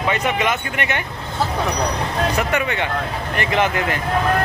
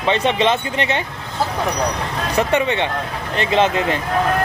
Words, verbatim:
भाई साहब गिलास कितने का है? सत्तर रुपये का। एक गिलास दे दें।